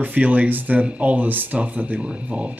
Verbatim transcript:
feelings than all the stuff that they were involved in.